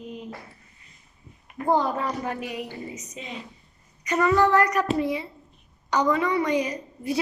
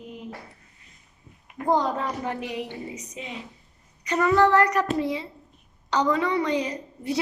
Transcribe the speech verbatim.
bu adamdan ne ilgisi? Kanala like atmayı, abone olmayı, video